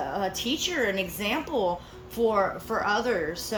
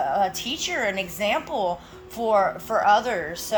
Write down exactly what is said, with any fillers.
a teacher, an example for for others. So